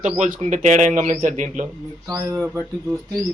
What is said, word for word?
పోల్చుకుంటే తేడా ఏం గమనించారు దీంట్లో? మిగతా బట్టి చూస్తే